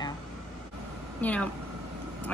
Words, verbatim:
You know,